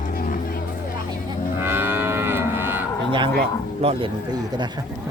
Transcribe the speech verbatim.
ยางเลาะเลาะเหรียญไปอีกนะครับ